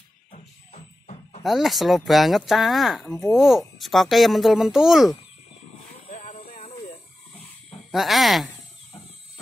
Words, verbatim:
Alah slow banget cak, empuk, skoke ya mentul-mentul. Eh, anu ya. Heeh.